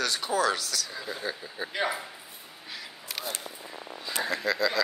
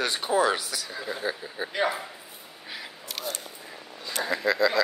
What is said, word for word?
His course. Yeah. All right.